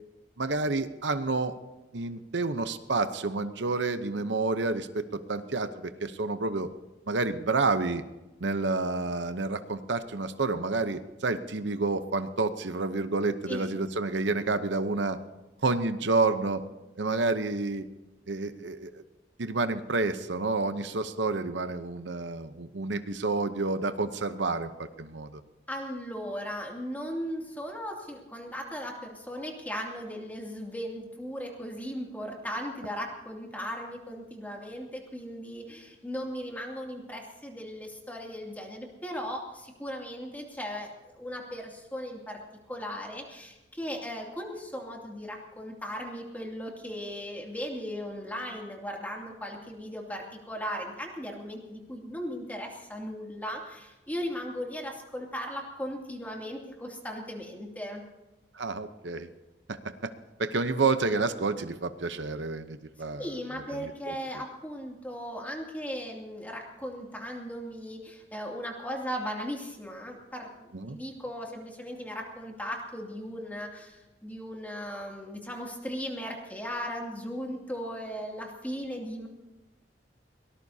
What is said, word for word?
magari hanno in te uno spazio maggiore di memoria rispetto a tanti altri, perché sono proprio magari bravi nel nel raccontarti una storia, o magari sai il tipico "fantozzi" fra virgolette della Sì. situazione che gliene capita una ogni giorno e magari, e e ti rimane impresso, no, ogni sua storia rimane un u un episodio da conservare in qualche modo. Allora, non sono circondata da persone che hanno delle sventure così importanti da raccontarmi continuamente, quindi non mi rimangono impresse delle storie del genere, però sicuramente c'è una persona in particolare che, ehm, con il suo modo di raccontarmi quello che vede online, guardando qualche video particolare, anche di argomenti di cui non mi interessa nulla, io rimango lì ad ascoltarla continuamente, costantemente. Ah, okay. Perché ogni volta che l'ascolti ti fa piacere, quindi ti fa Sì, ma venire perché spontan appunto anche, mhmm, raccontandomi, ehm, una cosa banalissima, par ti mh. dico semplicemente mi ha raccontato di un di un, ehm, diciamo streamer che ha raggiunto, ehm, la fine di